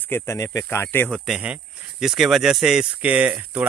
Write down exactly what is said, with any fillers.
इसके तने पे कांटे होते हैं, जिसके वजह से इसके तोड़ा